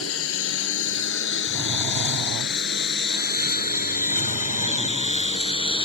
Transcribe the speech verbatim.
(no speech)